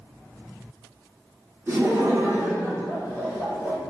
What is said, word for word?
(no speech)